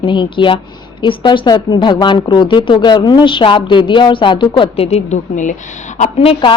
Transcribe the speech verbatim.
नहीं किया। इस पर भगवान क्रोधित हो गए और उन्होंने श्राप दे दिया और साधु को अत्यधिक दुख मिले। अपने